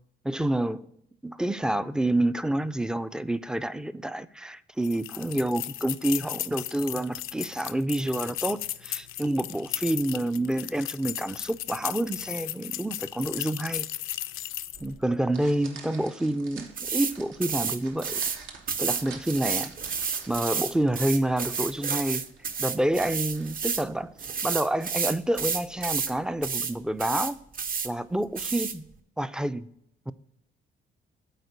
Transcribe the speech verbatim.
Nói chung là kỹ xảo thì mình không nói làm gì rồi, tại vì thời đại hiện tại thì cũng nhiều công ty họ cũng đầu tư vào mặt kỹ xảo với visual nó tốt. Nhưng một bộ phim mà bên đem cho mình cảm xúc và háo hức đi xem ấy, đúng là phải có nội dung hay. Gần gần đây các bộ phim ít bộ phim làm được như vậy, và đặc biệt là phim lẻ mà bộ phim hoạt hình mà làm được nội dung hay. Đợt đấy anh, tức là ban ban đầu anh anh ấn tượng với Na Tra một cái là anh đọc được một bài báo là bộ phim hoạt hình